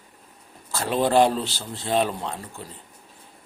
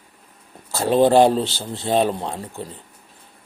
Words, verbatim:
కలవరాలు సంశయాలు మానుకొని